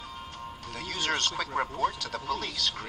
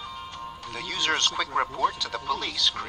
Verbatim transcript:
The user's quick report to the police